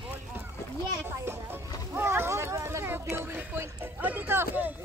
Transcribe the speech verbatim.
Yes! Oh, nag-viewing point. Oh, dito!